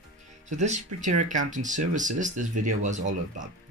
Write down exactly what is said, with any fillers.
So this is Proterra Accounting Services. This video was all about